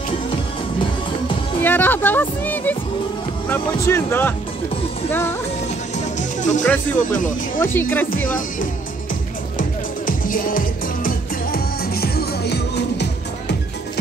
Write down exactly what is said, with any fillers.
Я рада вас видеть. На почин, да? Да. Чтоб красиво было. Очень красиво.